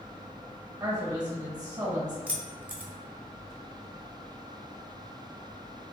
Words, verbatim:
Arthur listened in silence.